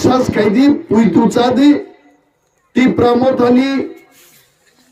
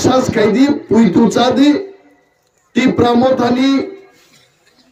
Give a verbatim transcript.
শ্বাস খাই দি পুইতু চা দি টি প্রামথানি